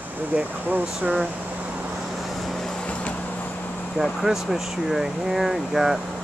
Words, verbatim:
We get closer. Got Christmas tree right here. You got